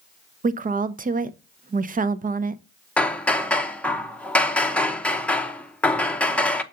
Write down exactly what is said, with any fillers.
We crawled to it. We fell upon it.